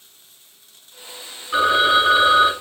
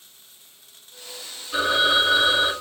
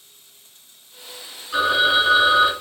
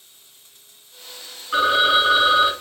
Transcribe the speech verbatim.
(no speech)